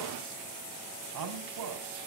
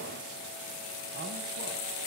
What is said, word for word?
Unplug.